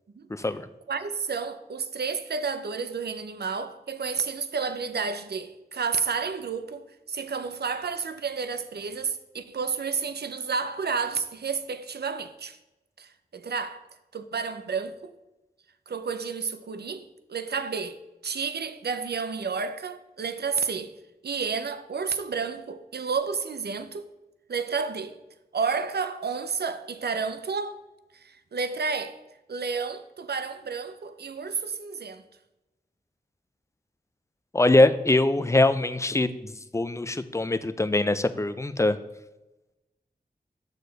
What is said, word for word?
por favor. Quais são os três predadores do reino animal reconhecidos pela habilidade de caçar em grupo, se camuflar para surpreender as presas e possuir sentidos apurados, respectivamente? Letra A, tubarão branco, crocodilo e sucuri. Letra B, tigre, gavião e orca. Letra C, hiena, urso branco e lobo cinzento. Letra D, orca, onça e tarântula. Letra E, leão, tubarão branco e urso cinzento. Olha, eu realmente vou no chutômetro também nessa pergunta.